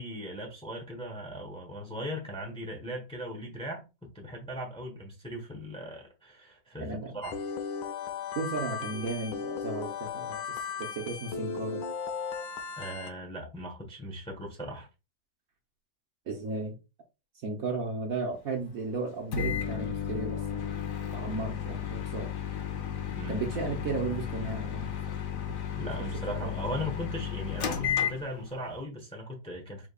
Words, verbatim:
لاب صغير كده و- وانا صغير كان عندي لاب كده وليه دراع، كنت بحب العب قوي بريمستيريو في ال- في في انا المصارعه. في بصراحة كان جامد ظهر واختفى لو تس- تفتكر اسمه سينكارا. آه لا، ما اخدش، مش فاكره بصراحه. ازاي؟ سينكارا ده واحد اللي هو الابجريد بتاع المستريو بس معمر يعني اتصاب. كان مم. بيتشقلب كده ويلبس قناع لا مش بصراحه، فاكر. او انا ما كنتش يعني انا ما كنتش بتابع المصارعه قوي، بس انا كنت كان